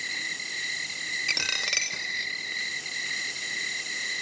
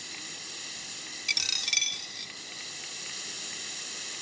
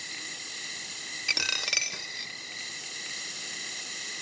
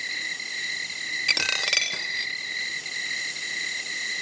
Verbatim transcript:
(no speech)